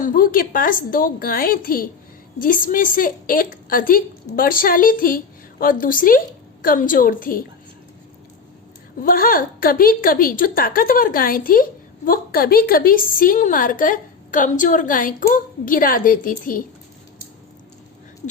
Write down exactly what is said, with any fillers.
शंभू के पास दो गायें थी, जिसमें से एक अधिक बलशाली थी और दूसरी कमजोर थी। वह कभी कभी, जो ताकतवर गाय थी, वो कभी कभी सींग मारकर कमजोर गाय को गिरा देती थी।